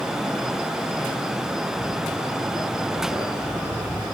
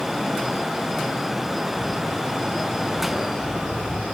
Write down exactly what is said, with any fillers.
(no speech)